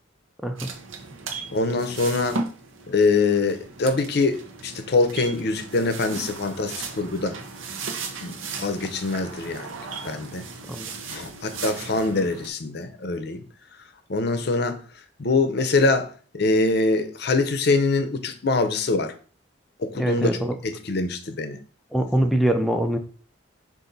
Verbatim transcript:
Ondan sonra e, tabii ki işte Tolkien Yüzüklerin Efendisi fantastik kurguda vazgeçilmezdir yani bende. Hatta fan derecesinde öyleyim. Ondan sonra bu mesela e, Halit Hüseyin'in Uçurtma Avcısı var. Evet, Okuduğumda evet, onu çok etkilemişti beni. onu, onu biliyorum. O- Onu